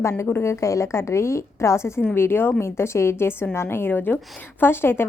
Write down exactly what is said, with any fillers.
బెండకాయ curry processing video మీతో share చేస్తున్నాను ఈరోజు. ఫస్ట్ అయితే